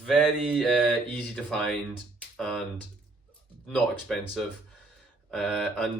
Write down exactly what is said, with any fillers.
Very uh, easy to find and not expensive. Uh, and